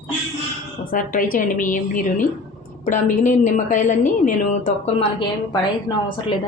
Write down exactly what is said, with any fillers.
ఒకసారి ట్రై చేయండి మీ ఏం హీరోని. ఇప్పుడు ఆ మిగిలిన నిమ్మకాయలన్నీ నేను తొక్కలు మనకి ఏమి పడేసిన అవసరం లేదు.